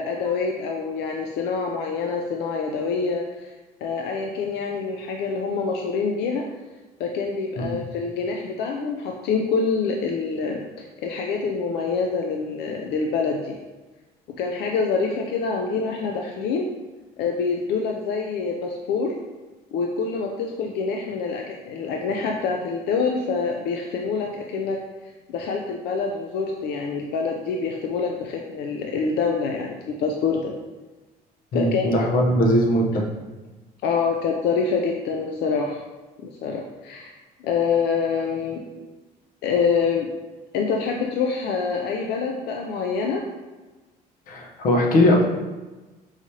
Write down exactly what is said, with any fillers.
أدوات أو يعني صناعة معينة، صناعة يدوية، آآ أيًا كان يعني الحاجة اللي هم مشهورين بيها، فكان بيبقى إمم. في الجناح بتاعهم حاطين كل ال الحاجات المميزة لل للبلد دي، وكان حاجة ظريفة كده عاملين وإحنا داخلين، آآ بيدّوا لك زي باسبور، وكل ما بتدخل جناح من الأج الأجنحة بتاعة الدول فبيختموا لك أكنك دخلت البلد وزُرت يعني البلد دي، بيختموا لك بختم ال الدولة يعني الباسبور ده. إمم، ده فكان حوار لذيذ موت ده. آه، كانت ظريفة جدًا بصراحة، بصراحة. آمم، آآ أنت تحب تروح أي بلد بقى معيّنة؟ هو احكِ لي أكتر.